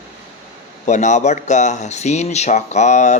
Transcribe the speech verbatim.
बनावट का हसीन शाहकार